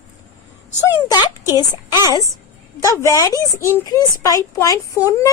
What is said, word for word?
So in that case, as the V A D is increased by zero point four nine